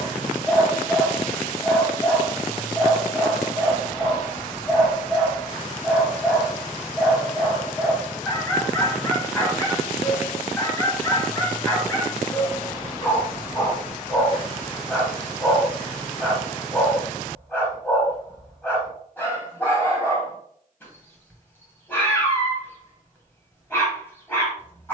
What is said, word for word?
(no speech)